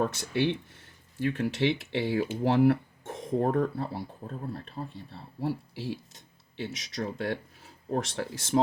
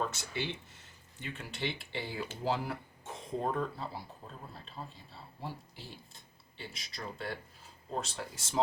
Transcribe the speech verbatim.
works eight, you can take a one quarter, not one quarter, what am I talking about? One eighth inch drill bit, or slightly smaller.